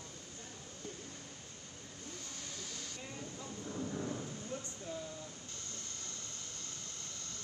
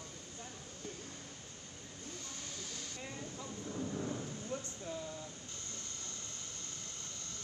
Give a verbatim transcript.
Towards the